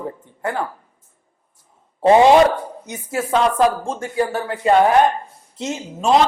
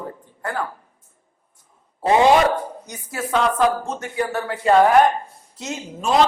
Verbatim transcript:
व्यक्ति, है ना। और इसके साथ साथ बुध के अंदर में क्या है कि नॉन